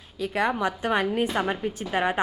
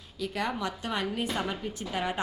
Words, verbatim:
ఇక మొత్తం అన్నీ సమర్పించిన తర్వాత